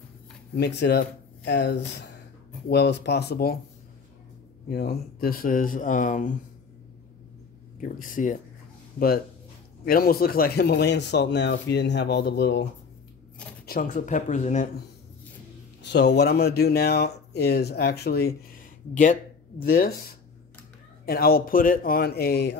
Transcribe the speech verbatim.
mix it up as well as possible. You know, this is, um, you can really see it, but it almost looks like Himalayan salt now if you didn't have all the little chunks of peppers in it. So what I'm going to do now is actually get this, and I will put it on a